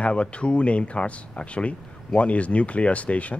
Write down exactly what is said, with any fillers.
I have uh, two name cards actually. One is nuclear station.